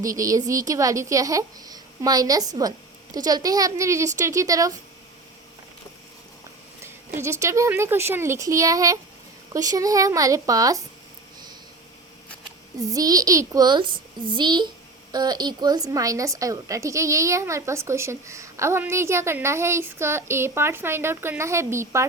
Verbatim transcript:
दी गई है। जी की वैल्यू क्या है, माइनस वन। तो चलते हैं अपने रजिस्टर की तरफ। रजिस्टर पे हमने क्वेश्चन लिख लिया है। क्वेश्चन है हमारे पास z equals G equals minus iota, ठीक है, यही है हमारे पास क्वेश्चन। अब हमने क्या करना है, इसका ए पार्ट फाइंड आउट करना है, बी पार्ट